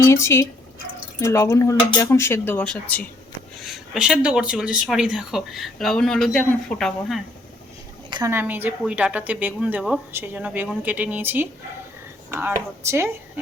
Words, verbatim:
নিয়েছি লবণ হলুদ দিয়ে এখন সেদ্ধ বসাচ্ছি, সেদ্ধ করছি বলছি সরি, দেখো লবণ হলুদ দিয়ে এখন ফোটাবো। হ্যাঁ, এখানে আমি এই যে পুঁই ডাঁটাতে বেগুন দেবো, সেই জন্য বেগুন কেটে নিয়েছি। আর হচ্ছে